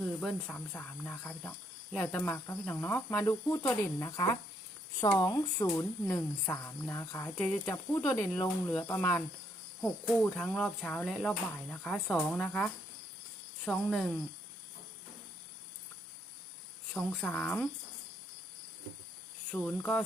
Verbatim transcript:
คือเบิ้ลสามสามนะคะพี่น้องแล้วแต่มักนะพี่น้องเนาะมาดูคู่ตัวเด่นนะคะสองศูนย์หนึ่งสามนะคะจะจะจับคู่ตัวเด่นลงเหลือประมาณหกคู่ทั้งรอบเช้าและรอบบ่ายนะคะสองนะคะสองหนึ่งสองสามศูนย์ก็